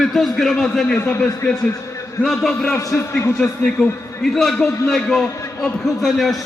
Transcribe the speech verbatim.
To zgromadzenie zabezpieczyć dla dobra wszystkich uczestników i dla godnego obchodzenia